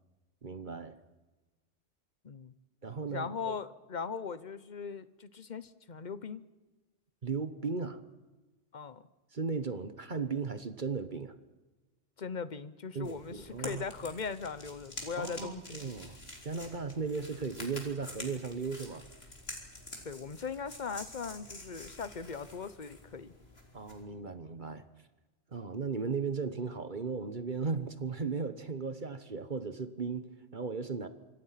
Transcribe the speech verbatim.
明白。嗯，然后呢？然后然后我就是就之前喜欢溜冰。溜冰啊，嗯，是那种旱冰还是真的冰啊？真的冰，就是我们是可以在河面上溜的，不过要在冬天。哦，加拿大那边是可以直接就在河面上溜是吗？对，我们这应该算还算就是下雪比较多，所以可以。哦，明白明白。哦，那你们那边真的挺好的，因为我们这边从来没有见过下雪或者是冰，然后我又是南